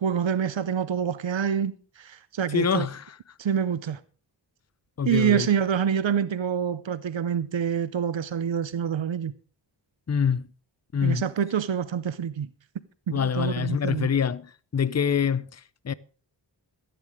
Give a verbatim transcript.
juegos de mesa tengo todos los que hay. O sea que Sí, ¿no? está, sí me gusta. Ok, Y El ok. Señor de los Anillos también tengo prácticamente todo lo que ha salido del Señor de los Anillos. Mm, En ese mm. aspecto soy bastante friki con Vale, todo lo vale, que a eso me me gusta a mí. refería. De que